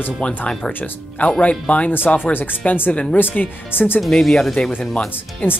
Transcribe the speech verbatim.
as a one-time purchase. Outright buying the software is expensive and risky since it may be out of date within months. Instead,